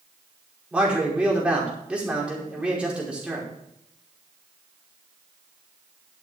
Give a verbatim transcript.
Marjorie wheeled about, dismounted, and readjusted the stirrup.